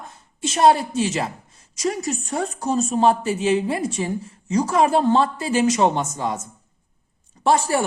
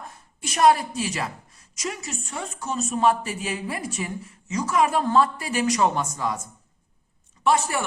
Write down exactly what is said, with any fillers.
işaretleyeceğim. Çünkü söz konusu madde diyebilmen için yukarıda madde demiş olması lazım. Başlayalım.